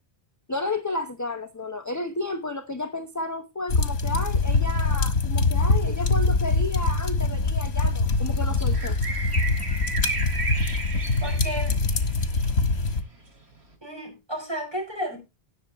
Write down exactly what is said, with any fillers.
No le di que las ganas, no, no, era el tiempo y lo que ellas pensaron fue como que, ay, ella, como que, ay, ella cuando quería, antes venía, ya no, como que lo soltó. Porque, mm, o sea, ¿qué te